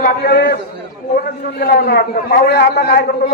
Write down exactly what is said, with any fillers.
पावळे आता काय करतो